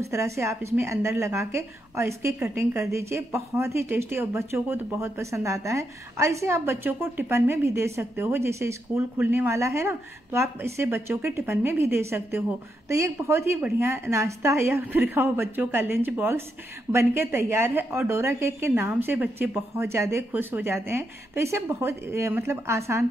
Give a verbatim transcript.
इस तरह से आप इसमें अंदर लगा के और इसकी कटिंग कर दीजिए। बहुत ही टेस्टी और बच्चों को तो बहुत पसंद आता है। और इसे आप बच्चों को टिफिन में भी दे सकते हो, जैसे स्कूल खुलने वाला है ना, तो आप इसे बच्चों के टिफिन में भी दे सकते हो। तो ये बहुत ही बढ़िया नाश्ता या फिर खाओ बच्चों का लंच बॉक्स बनके तैयार है। और डोरा केक के नाम से बच्चे बहुत ज़्यादा खुश हो जाते हैं। तो इसे बहुत मतलब आसान